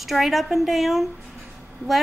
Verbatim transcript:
straight up and down.